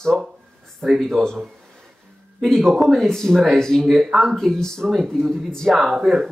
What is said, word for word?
strepitoso. Vi dico, come nel sim racing, anche gli strumenti che utilizziamo per